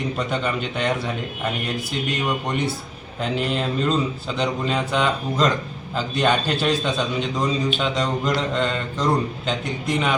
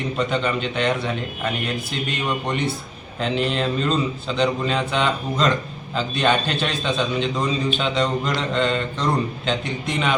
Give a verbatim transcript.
पथक आमचे तयार झाले आणि एल सी बी व पोलीस यांनी मिळून सदर गुन्ह्याचा उघड अगदी अठ्ठेचाळीस तासात म्हणजे दोन दिवसात उघड करून त्यातील तीन